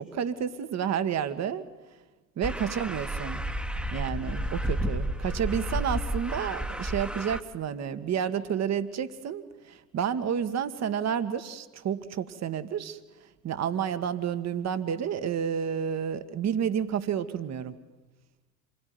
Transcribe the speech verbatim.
Kalitesiz ve her yerde ve kaçamıyorsun. Yani o kötü. Kaçabilsen aslında şey yapacaksın, hani bir yerde tolere edeceksin. Ben o yüzden senelerdir, çok çok senedir, yine Almanya'dan döndüğümden beri e, bilmediğim kafeye oturmuyorum.